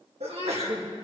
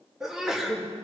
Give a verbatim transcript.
(no speech)